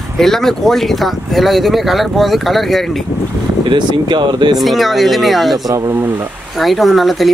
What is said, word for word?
எல்லாமே குவாலிட்டி தான். எல்லாம் எதுவுமே கலர் போகாது, கலர் கேரண்டி. இது சிங்க் ஆகிறது, சிங்க் ஆகிறது எதுவுமே ஆகாது, ப்ராப்ளமும் இல்லை. ஐட்டம் நல்லா தெளிவாக